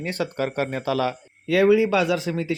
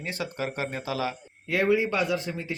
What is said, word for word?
सत्कार करण्यात आला। यावेळी बाजार समिती